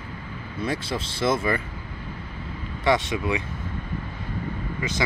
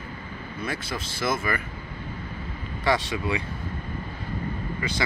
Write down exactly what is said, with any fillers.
Mix of silver, possibly. There's some